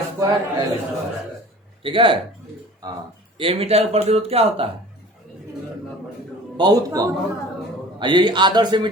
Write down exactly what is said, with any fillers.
Square L square, ठीक है। हाँ, एमीटर का प्रतिरोध क्या होता है? बहुत कम। ये आदर्श